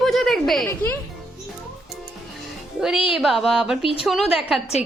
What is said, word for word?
পুজো দেখবে দেখি। ওরে বাবা, আবার পিছনও দেখাচ্ছে